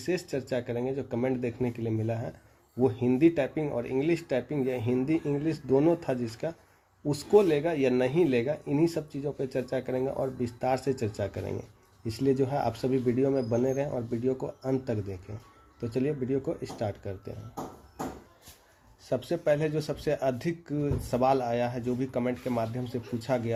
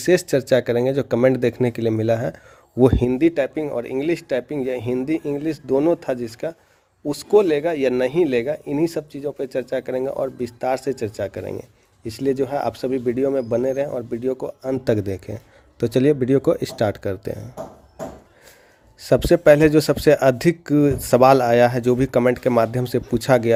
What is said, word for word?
विशेष चर्चा करेंगे जो कमेंट देखने के लिए मिला है वो हिंदी टाइपिंग और इंग्लिश टाइपिंग या हिंदी इंग्लिश दोनों था जिसका, उसको लेगा या नहीं लेगा, इन्हीं सब चीज़ों पे चर्चा करेंगे और विस्तार से चर्चा करेंगे। इसलिए जो है आप सभी वीडियो में बने रहें और वीडियो को अंत तक देखें। तो चलिए वीडियो को स्टार्ट करते हैं। सबसे पहले जो सबसे अधिक सवाल आया है, जो भी कमेंट के माध्यम से पूछा गया